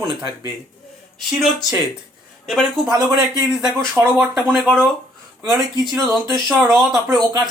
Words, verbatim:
মনে থাকবে। শিরচ্ছেদ, এবারে খুব ভালো করে একটা জিনিস দেখো, সরোবরটা মনে করো, ওখানে কি ছিল, দন্তেশ্বর র, তারপরে ওকার